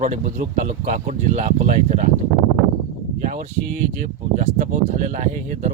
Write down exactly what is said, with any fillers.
रोडे बुद्रुक तालुका अकोट जिल्हा अकोला इथे राहतो। यावर्षी जे जास्त पाऊस झालेला आहे हे दर